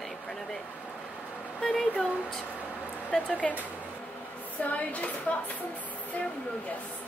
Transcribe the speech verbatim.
in front of it, but I don't. That's okay. So I just bought some cereal yesterday.